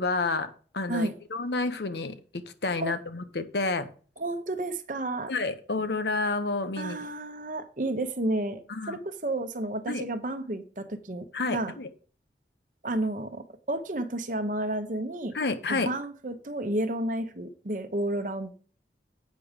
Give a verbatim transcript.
は、あの、イはい。エローナイフに行きたいなと思ってて、本当ですか？はい、オーロラを見に。ああー、いいですね。それこあ、そ、その私がはい、バンフ行った時はい、はが、い、あの、大きな都市は回らずに、はい、こうはい。バンフとイエローナイフでオーロラを